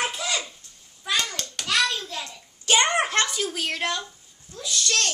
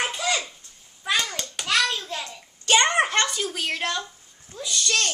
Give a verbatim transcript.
I could. Finally, now you get it. Get out of our house, you weirdo. Bullshit.